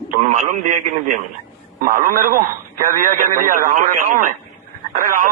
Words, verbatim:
तुम्हें मालूम दिया कि नहीं दिया मैंने? मालूम मेरे को क्या दिया क्या नहीं दिया, गाँव में रहता हूँ मैं। अरे गाँव